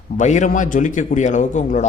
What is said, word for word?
வைரமாக ஜொலிக்கக்கூடிய அளவுக்கு உங்களோட